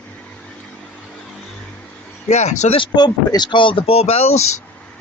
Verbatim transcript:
Yeah, so this pub is called the Bowbells.